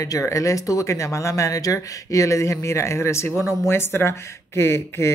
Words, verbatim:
Él tuvo que llamar a la manager y yo le dije, mira, el recibo no muestra que, que